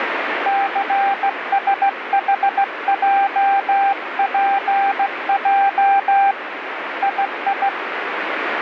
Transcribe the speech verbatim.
(no speech)